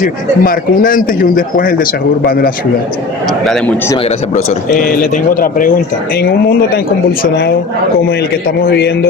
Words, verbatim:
marcó un antes y un después el desarrollo urbano de la ciudad. Dale, muchísimas gracias, profesor. Eh, le tengo otra pregunta. En un mundo tan convulsionado como el que estamos viviendo,